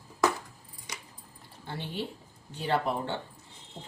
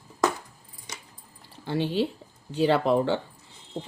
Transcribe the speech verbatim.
आणि ही जिरा पावडर